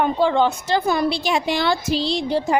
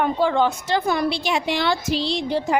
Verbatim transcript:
form को roster form भी कहते हैं और थ्री जो थर्ड